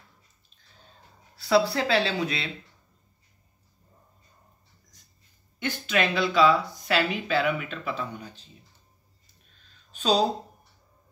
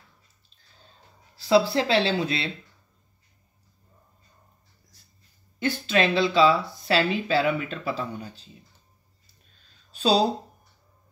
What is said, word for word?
सबसे पहले मुझे इस ट्रायंगल का सेमी पैरामीटर पता होना चाहिए। सो